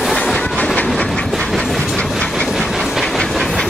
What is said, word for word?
(no speech)